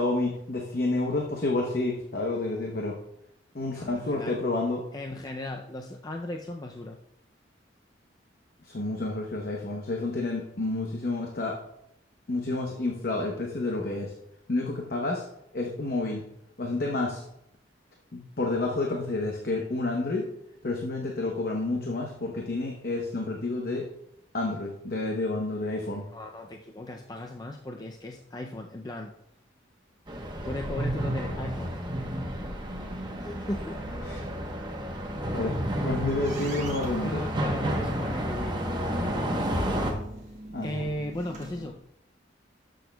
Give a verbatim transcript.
hobby de cien euros, pues igual sí, ¿sabes lo que quiero decir? Pero un Samsung lo estoy probando. En general, los Android son basura. Son mucho mejores que los iPhones. Los iPhones tienen muchísimo, está muchísimo más inflado el precio de lo que es. Lo único que pagas es un móvil bastante más por debajo de capacidades que un Android, pero simplemente te lo cobran mucho más porque tiene el operativo de Android, de, de, de, de iPhone. No, no te equivocas, pagas más porque es que es iPhone, en plan. Tú de pobre tú no tienes iPhone. eh, bueno, pues eso.